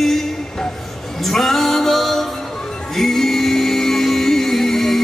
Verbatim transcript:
Drama of